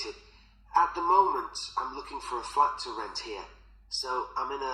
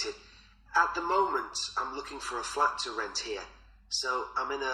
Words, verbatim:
At the moment, I'm looking for a flat to rent here, so I'm in a